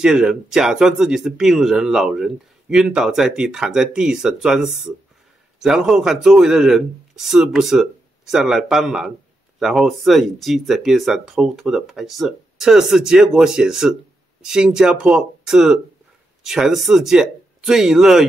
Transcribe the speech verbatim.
些人假装自己是病人、老人，晕倒在地，躺在地上装死，然后看周围的人是不是上来帮忙，然后摄影机在边上偷偷的拍摄。测试结果显示，新加坡是全世界最乐于